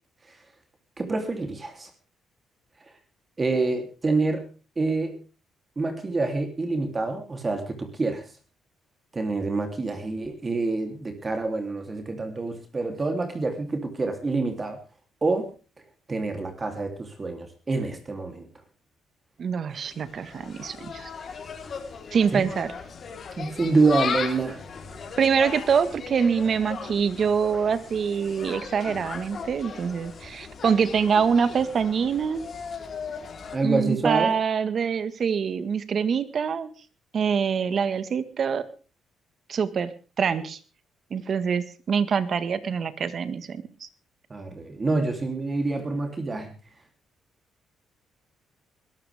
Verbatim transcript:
¿Qué preferirías? Eh, ¿tener eh, maquillaje ilimitado, o sea, el que tú quieras? Tener maquillaje eh, de cara, bueno, no sé si qué tanto uses, pero todo el maquillaje que tú quieras, ilimitado. O tener la casa de tus sueños en este momento. Ay, la casa de mis sueños. Sin ¿Sí? pensar. Sin dudarlo, no. Primero que todo, porque ni me maquillo así exageradamente. Entonces, con que tenga una pestañina, Algo así un suave. par de, sí, mis cremitas, eh, labialcito, súper tranqui. Entonces, me encantaría tener la casa de mis sueños. Arre. No, yo sí me iría por maquillaje.